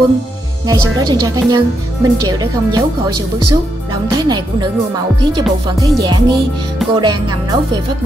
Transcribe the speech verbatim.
Quân. Ngay sau đó trên trang cá nhân, Minh Triệu đã không giấu khỏi sự bức xúc. Động thái này của nữ người mẫu khiến cho bộ phận khán giả nghi cô đang ngầm nấu về phát